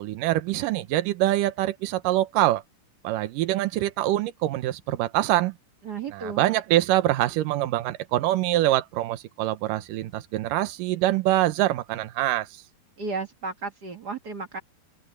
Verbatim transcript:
Kuliner bisa nih jadi daya tarik wisata lokal, apalagi dengan cerita unik komunitas perbatasan. Nah, Nah, itu. banyak desa berhasil mengembangkan ekonomi lewat promosi kolaborasi lintas generasi dan bazar makanan khas. Iya, sepakat sih. Wah, terima kasih.